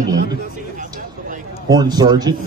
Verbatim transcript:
Horn Sergeant.